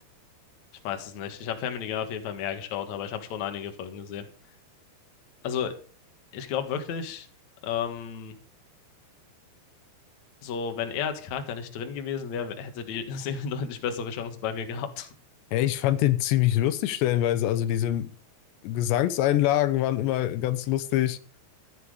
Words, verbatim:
Ich weiß es nicht. Ich habe Family Guy auf jeden Fall mehr geschaut, aber ich habe schon einige Folgen gesehen. Also, ich glaube wirklich, ähm, so, wenn er als Charakter nicht drin gewesen wäre, hätte die Serie deutlich bessere Chance bei mir gehabt. Ja, ich fand den ziemlich lustig stellenweise. Also diese Gesangseinlagen waren immer ganz lustig.